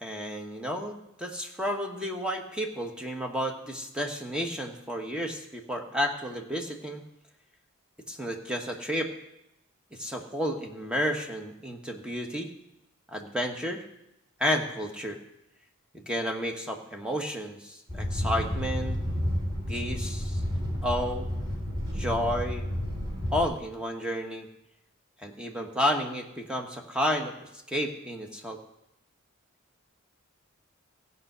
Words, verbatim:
And you know, that's probably why people dream about this destination for years before actually visiting. It's not just a trip, it's a whole immersion into beauty, adventure, and culture. You get a mix of emotions, excitement, peace, awe, joy, all in one journey. And even planning it becomes a kind of escape in itself.